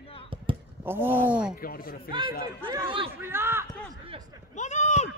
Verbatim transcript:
Oh, oh my God, I've got to finish that.